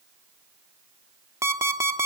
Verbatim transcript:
(no speech)